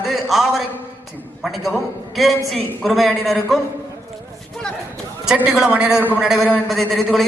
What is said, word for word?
ஆவரை மன்னிக்கவும் கேஎம்சி குருமை அணியினருக்கும் செட்டிகுளம் அணியினருக்கும் நடைபெறும் என்பதை தெரிவித்துக் கொள்கிறேன்.